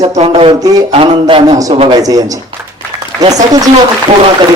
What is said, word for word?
तोंडावरती आनंद आणि हसू बघायचं यांच्या यासाठी जीवन पूर्ण कधी